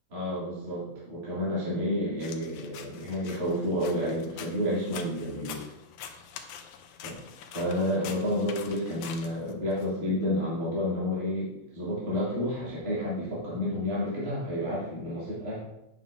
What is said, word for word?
آه بالضبط، وكمان عشان إيه، يعني هم بيخوّفوه أوي يعني، بيخلّوه يعيش بال فالموضوع برضه كان بيحرص جدًا على الموضوع إن هو إيه، الضباط كلّها تروح عشان أي حد يفكّر منهم يعمل كده، فيبقى عارف إن المصير ده